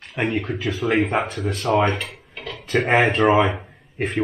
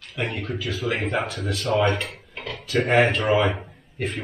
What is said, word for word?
and you could just leave that to the side to air dry if you